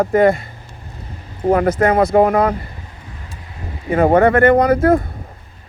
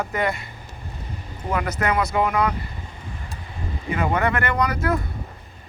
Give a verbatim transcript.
out there who understand what's going on, you know, whatever they want to do,